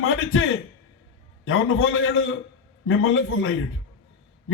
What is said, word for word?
మాటిచ్చి ఎవరిని ఫాలో అయ్యాడు? మిమ్మల్ని ఫాలో అయ్యాడు.